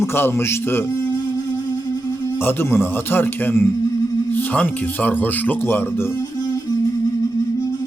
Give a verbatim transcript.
kalmıştı. Adımını atarken sanki sarhoşluk vardı.